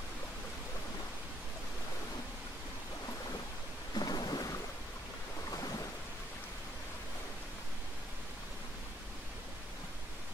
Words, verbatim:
(no speech)